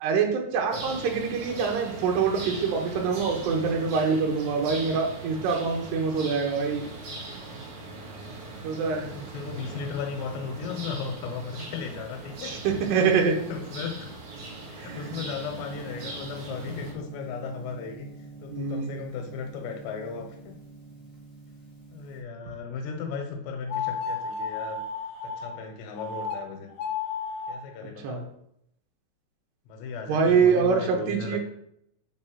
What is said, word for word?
अरे तो चार पाँच सेकंड के लिए जाना है, फोटो वोटो खींच के वापस कर दूंगा, उसको इंटरनेट में वायरल कर दूंगा भाई, मेरा इंस्टा अकाउंट फेमस हो जाएगा भाई। तो सर बीस लीटर वाली बॉटल होती है उसमें हम तवा भर के ले जाना, ठीक है उसमें ज़्यादा पानी रहेगा, मतलब सॉरी कि उसमें ज़्यादा हवा रहेगी, तो तू कम से कम दस मिनट तो बैठ पाएगा वहाँ पे। अरे यार मुझे तो भाई सुपरमैन की शक्तियाँ चाहिए यार, कच्छा पहन के हवा में उड़ना है मुझे, कैसे करें? अच्छा मज़े ही आ जाएगा भाई अगर शक्ति चाहिए